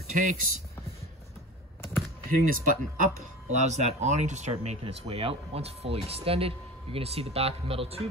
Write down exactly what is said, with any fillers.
takes. Hitting this button up allows that awning to start making its way out. Once fully extended, you're gonna see the back of the metal tube